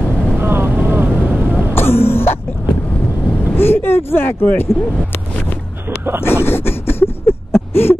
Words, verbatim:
Exactly.